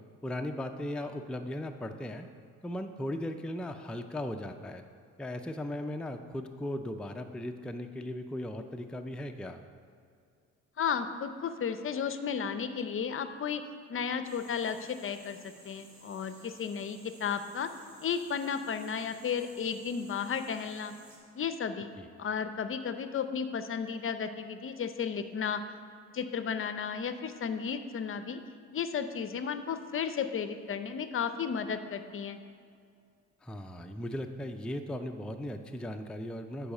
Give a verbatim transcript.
पुरानी बातें या उपलब्धियां ना पढ़ते हैं तो मन थोड़ी देर के लिए ना हल्का हो जाता है। क्या ऐसे समय में ना खुद को दोबारा प्रेरित करने के लिए भी कोई और तरीका भी है क्या? हाँ, खुद को फिर से जोश में लाने के लिए आप कोई नया छोटा लक्ष्य तय कर सकते हैं और किसी नई किताब का एक पन्ना पढ़ना या फिर एक दिन बाहर टहलना, ये सभी। जी। और कभी-कभी तो अपनी पसंदीदा गतिविधि जैसे लिखना, चित्र बनाना या फिर संगीत सुनना भी, ये सब चीज़ें मन को फिर से प्रेरित करने में काफ़ी मदद करती हैं। हाँ, मुझे लगता है ये तो आपने बहुत ही अच्छी जानकारी और ना